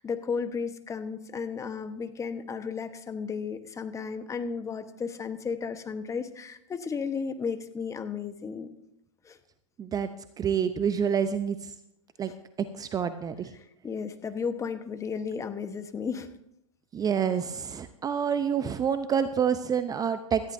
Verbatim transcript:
the cold breeze comes and uh, we can uh, relax someday sometime and watch the sunset or sunrise. That's really makes me amazing. That's great. Visualizing is like extraordinary. Yes, the viewpoint really amazes me. Yes. Are you phone call person or text